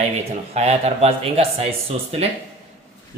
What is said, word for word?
ቤት ነው ሀያት አርባ ዘጠኝ ጋር ሳይዝ ሶስት ላይ